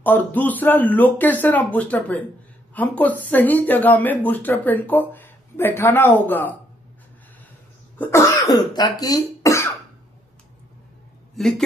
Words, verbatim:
और दूसरा location of booster fan, हमको सही जगह में बूस्टर फैन को बैठाना होगा ताकि लीकेज